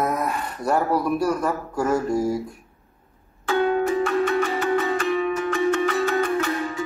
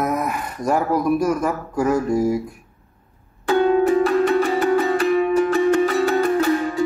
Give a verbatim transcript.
Zar boldumdu ırdap görölük.